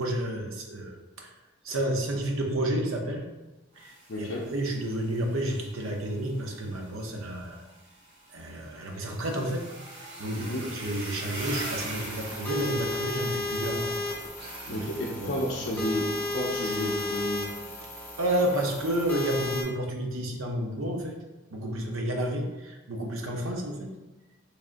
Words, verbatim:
Je, scientifique de projet, il s'appelle. Okay. Et après, je suis devenu, après j'ai quitté l'académique parce que ma boss, elle a, elle, elle a pris sa retraite en fait. Donc du coup, j'ai changé, je suis passé à la projet, et maintenant j'en ai fait plusieurs mois. Okay. Et pourquoi avoir choisi, pourquoi avoir choisi euh, Parce qu'il y a beaucoup d'opportunités ici dans mon boulot en fait. Beaucoup plus, il y en avait, beaucoup plus qu'en France en fait.